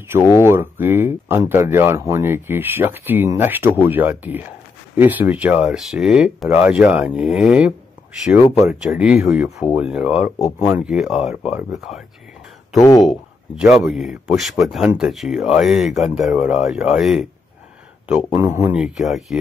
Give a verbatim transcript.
चोर के अंतर्ध्यान होने की शक्ति नष्ट हो जाती है। इस विचार से राजा ने शिव पर चढ़ी हुई फूल निरार उपवन के आर पार बिखा दी। तो जब ये पुष्पदंत जी आए, गंधर्वराज आए, तो उन्होंने क्या किया,